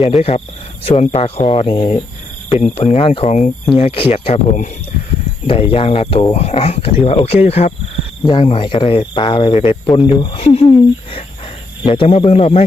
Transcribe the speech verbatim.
เขียดด้วยครับส่วนปลาคอนี่เป็นผลงานของเงียเขียดครับผมได้ย่างลาโตอ่ะก็ถือว่าโอเคอยู่ครับย่างหน่อยก็ได้ปลาไปไปปนอยู่ เดี๋ยวจะมาเบิ่งรอบไหม